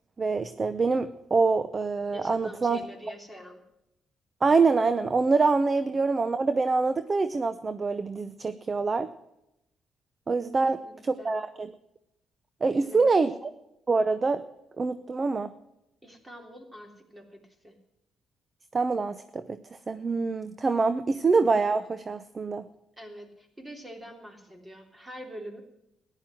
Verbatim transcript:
Ve işte benim o e, Yaşadığım anlatılan şeyleri yaşayan. aynen aynen onları anlayabiliyorum. Onlar da beni anladıkları için aslında böyle bir dizi çekiyorlar. O yüzden çok Kesinlikle. merak ettim. E, ismi neydi Kesinlikle. bu arada? Unuttum ama. İstanbul Ansiklopedisi. İstanbul Ansiklopedisi. Hmm, tamam. İsmi de bayağı hoş aslında. Evet. Bir de şeyden bahsediyor. Her bölüm